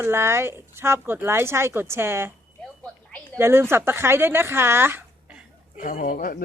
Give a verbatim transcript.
กดไลค์ชอบกดไลค์ใช่กดแชร์อย่าลืมสับตะไคร้ด้วยนะคะครับผม